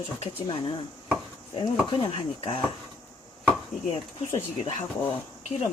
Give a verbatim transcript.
좋겠지만은 생으로 그냥 하니까 이게 부서지기도 하고 기름